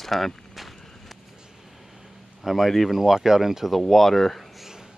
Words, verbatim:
time. I might even walk out into the water